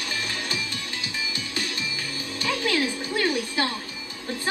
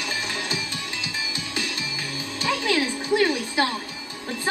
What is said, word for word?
Eggman is clearly sorry, but